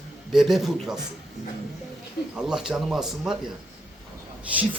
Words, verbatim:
Bebe pudrası. Allah canımı alsın var ya. Şifa.